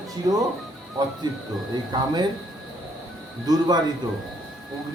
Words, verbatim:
চির অতৃপ্ত, এই কামের দুর্বারিত